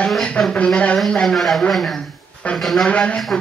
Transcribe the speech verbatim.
darles por primera vez la enhorabuena, porque no lo han escuchado.